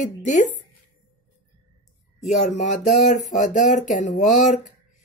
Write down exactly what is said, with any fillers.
With this, your mother, father can work,